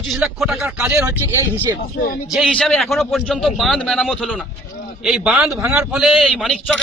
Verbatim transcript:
পঁচিশ লক্ষ টাকার কাজের হচ্ছে এই হিসেব, যে হিসাবে এখনো পর্যন্ত বাঁধ মেরামত হলো না। এই বাঁধ ভাঙার ফলে এই মানিকচক